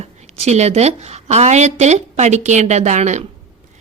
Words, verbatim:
ചിലത് ആഴത്തിൽ പഠിക്കേണ്ടതാണ്.